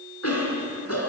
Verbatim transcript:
(no speech)